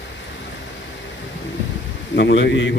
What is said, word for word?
നമ്മൾ ഈ